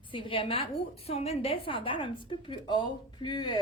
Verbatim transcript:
C'est vraiment où si on met une belle sandale un petit peu plus haute, plus... Euh,